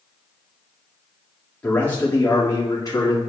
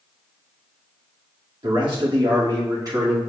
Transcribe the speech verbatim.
The rest of the army returned